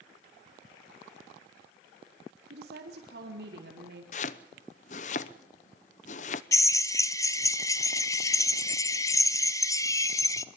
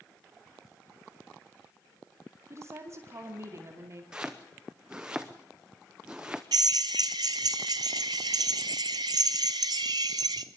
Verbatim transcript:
He decided to call a meeting of the neighborhood.